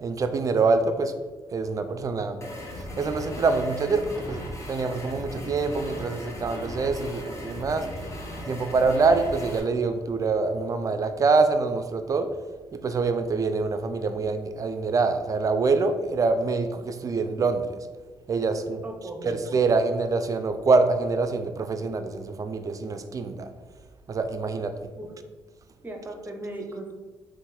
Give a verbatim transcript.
en Chapinero Alto, pues es una persona, eso nos enteramos mucho ayer, porque pues, teníamos como mucho tiempo mientras se acercaban los procesos y demás, tiempo para hablar, y pues ella le dio un tour a mi mamá de la casa, nos mostró todo, y pues obviamente viene de una familia muy adinerada, o sea, el abuelo era médico que estudió en Londres, ella es tercera generación o cuarta generación de profesionales en su familia, si no es quinta, o sea, imagínate. Y aparte médicos.